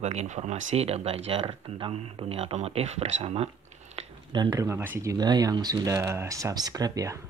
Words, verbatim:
berbagi informasi dan belajar tentang dunia otomotif bersama. Dan terima kasih juga yang sudah subscribe ya